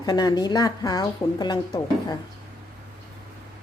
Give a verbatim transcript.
ขณะนี้ลาดพร้าวฝนกำลังตกค่ะ